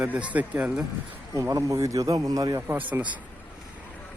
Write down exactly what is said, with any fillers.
Destek geldi. Umarım bu videoda bunları yaparsınız.